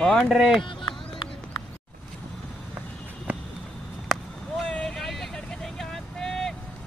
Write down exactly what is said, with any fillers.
boundary